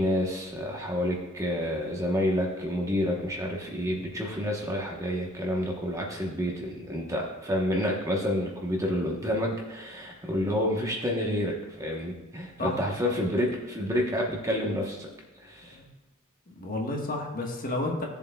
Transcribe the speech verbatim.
ناس حواليك، زمايلك، مديرك، مش عارف ايه، بتشوف ناس رايحة جاية، الكلام ده كله عكس البيت. انت فاهم منك مثلا الكمبيوتر اللي قدامك واللي هو مفيش تاني غيرك، فاهمني؟ فانت صح. حرفيا في البريك في البريك قاعد بتكلم نفسك. والله صح، بس لو انت